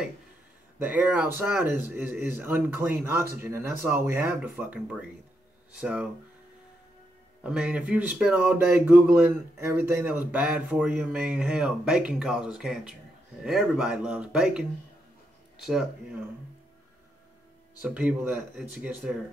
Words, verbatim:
The air outside is, is, is unclean oxygen, and that's all we have to fucking breathe. So, I mean, if you just spend all day Googling everything that was bad for you, I mean, hell, bacon causes cancer. Everybody loves bacon. Except, you know, some people that it's against their